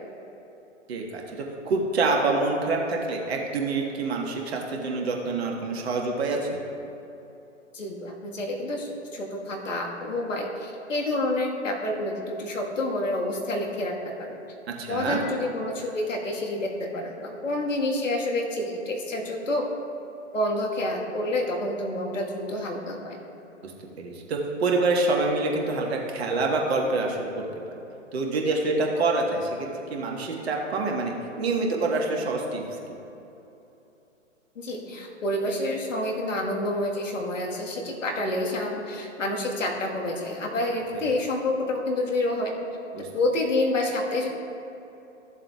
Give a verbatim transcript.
ঠিক আছে। তো খুব চাপ বা মন খারাপ থাকলে এক দুই মিনিট কি মানসিক স্বাস্থ্যের জন্য যত্ন নেওয়ার কোনো সহজ উপায় আছে? জি, আপনি চাইলে কিন্তু ছো ছোট খাতা, মোবাইল এই ধরনের ব্যাপারগুলোতে দুই টি শব্দ মনের অবস্থা লিখে রাখতে পারেন। আচ্ছা। মজার যদি কোনো ছবি থাকে সেটি দেখতে পারেন বা কোন জিনিসে আসলে চে টেক্সচার যত বন্ধ খেয়াল করলে তখন কিন্তু মনটা দ্রুত হালকা হয়। বুঝতে পেরেছি। তো পরিবারের সবাই মিলে কিন্তু হালকা খেলা বা গল্পের আসর করতে পারে। তো যদি আসলে এটা করা যায় সেক্ষেত্রে কি মানসিক চাপ কমে? মানে নিয়মিত করার আসলে সহজ টিপস কি? জি, পরিবেশের সঙ্গে কিন্তু আনন্দময় যে সময় আছে সেটি কাটালে সা মানসিক চাপটা কমে যায়। আবার এতে সম্পর্কটাও কিন্তু দৃঢ় হয়। তো বুঝতে প্রতিদিন বা সপ্তাহে